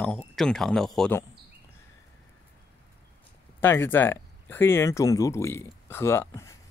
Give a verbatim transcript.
正常的活动。但是在黑人种族主义和